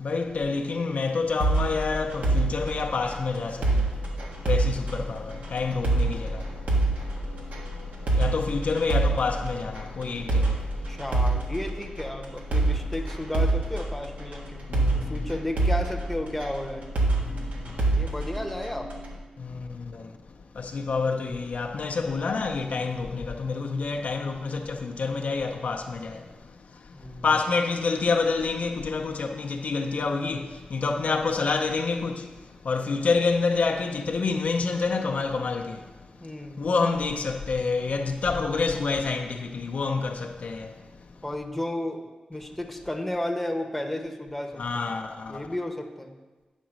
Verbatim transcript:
भाई लेकिन मैं तो चाहूँगा यार तो फ्यूचर में या पास्ट में जा सके वैसी सुपर पावर, टाइम रोकने की जगह, या तो फ्यूचर में या तो पास्ट में जाना, कोई एक जगह। अच्छा ये ठीक है, आप अपने मिस्टेक सुधार सकते हो पास्ट में जाके, फ्यूचर देख के आ सकते हो क्या हो रहा है, ये बढ़िया लाया आप। असली पावर तो यही है, आपने ऐसे बोला ना ये टाइम रोकने का, तो मेरे को समझा टाइम रोकने से अच्छा फ्यूचर में जाए या तो पास्ट में जाए। पास्ट में एटलीस्ट गलतियाँ बदल देंगे कुछ ना कुछ, अपनी जितनी गलतियाँ होगी, नहीं तो अपने आप को सलाह दे देंगे कुछ, और फ्यूचर के अंदर जाके जितने भी इन्वेंशन है ना कमाल कमाल के, वो हम देख सकते हैं, या जितना प्रोग्रेस हुआ है साइंटिफिकली वो हम कर सकते हैं, और जो मिस्टेक्स करने वाले हैं वो पहले से सुधार सकते हैं। हाँ, ये भी हो सकता है।